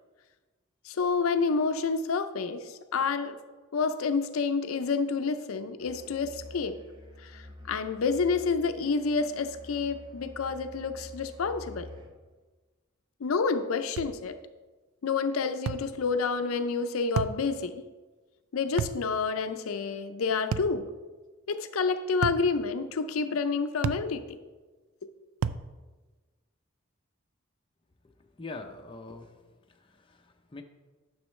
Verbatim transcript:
So, when emotions surface, our first instinct isn't to listen, is to escape. And busyness is the easiest escape because it looks responsible. No one questions it. No one tells you to slow down when you say you're busy. They just nod and say they are too. It's collective agreement to keep running from everything. Yeah, uh,